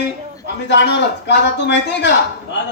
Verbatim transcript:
आम्ही जाणारच का जातो माहितीये का?